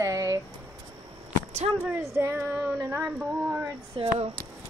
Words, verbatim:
say Tumblr is down and I'm bored, so